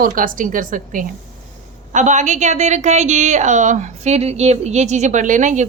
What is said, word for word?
Forecasting कर सकते हैं। अब आगे क्या दे रखा है ये आ, फिर ये ये चीज़ें पढ़ लेना। ये